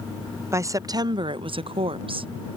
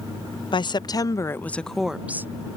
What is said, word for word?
By September it was a corpse.